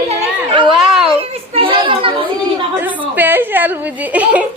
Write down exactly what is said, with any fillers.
Wow! Special, Buji.